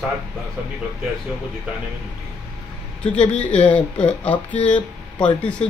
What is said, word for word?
साथ सभी प्रत्याशियों को जिताने में जुटी है। क्योंकि अभी आपके पार्टी से